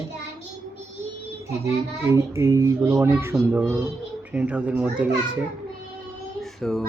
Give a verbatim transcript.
এই এইগুলো অনেক সুন্দর টেন্ট হাউসের মধ্যে রয়েছে। সো